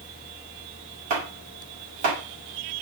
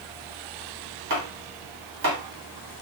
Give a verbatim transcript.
(no speech)